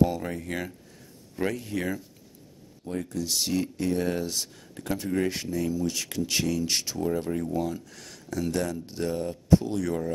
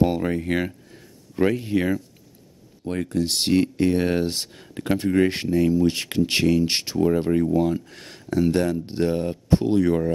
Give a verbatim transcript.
ball right here. Right here, what you can see is the configuration name, which you can change to whatever you want, and then the pool U R L.